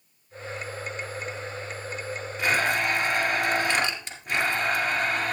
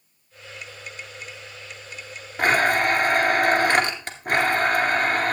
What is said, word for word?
(no speech)